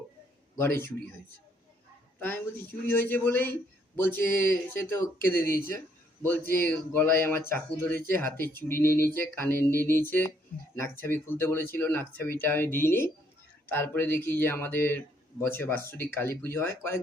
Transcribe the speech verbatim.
ঘরে চুরি হয়েছে। তা আমি বলছি চুরি হয়েছে বলেই বলছে সে তো কেঁদে দিয়েছে, বলছে গলায় আমার চাকু ধরেছে, হাতে চুড়ি নিয়ে নিয়েছে, কানের নিয়ে নিয়েছে, নাকছাবি খুলতে বলেছিল, নাকছাবিটা আমি দিইনি। তারপরে দেখি যে আমাদের বছর বাৎসরিক কালী পুজো হয়, কয়েক